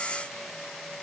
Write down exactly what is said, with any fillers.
(no speech)